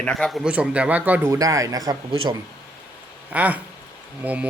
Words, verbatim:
นะครับคุณผู้ชมแต่ว่าก็ดูได้นะครับคุณผู้ชมอ่ะโมโม